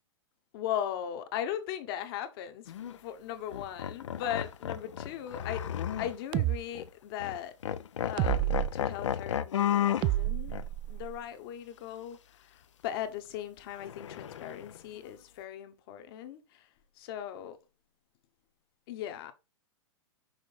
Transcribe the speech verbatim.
Whoa, I don't think that happens, for number one. But number two, I I do agree that um, totalitarianism isn't the right way to go. But at the same time, I think transparency is very important. So, yeah,